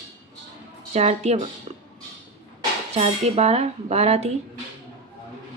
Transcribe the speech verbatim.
चार दिए चार दिए बारह, बारह दिए